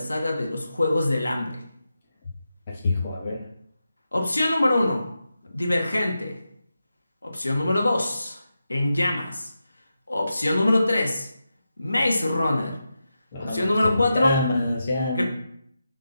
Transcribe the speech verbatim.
saga de los Juegos del Hambre. Hijo, a ver. Opción número uno, Divergente. Opción número dos, En Llamas. Opción número tres, Maze Runner. Opción númro cuatro.